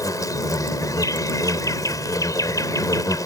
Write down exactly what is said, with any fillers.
(no speech)